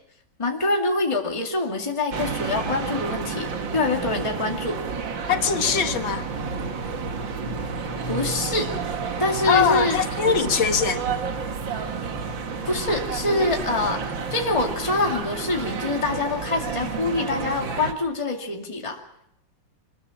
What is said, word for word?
蛮多人都会有，也是我们现在一个主要关注的问题，越来越多人在关注。他近视是吗？不是，但是哦，他心理缺陷。不是，是呃，最近我刷到很多视频，就是大家都开始在呼吁大家关注这类群体了。